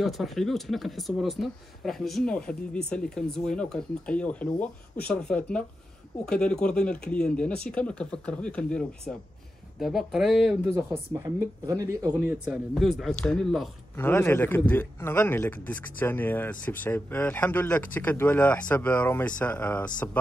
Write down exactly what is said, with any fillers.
ترحيبي وحنا كنحسوا براسنا راح نجلنا واحد البيسه اللي كانت زوينه وكانت نقيه وحلوه وشرفاتنا، وكذلك ورضينا الكليان ديالنا. شي كامل كنفكر فيه كنديرو بحساب. دابا قريب ندوز اخص محمد غني لي اغنيه ثانيه، ندوز عاوتاني للاخر نغني لك الدي... نغني لك الديسك الثاني السي بشعيب. الحمد لله كنتي كدوي على حساب رميسه الصباغ.